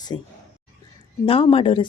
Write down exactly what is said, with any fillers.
ನಾವು ಮಾಡೋ